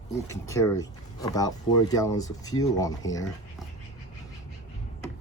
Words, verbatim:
You can carry about four gallons of fuel on here.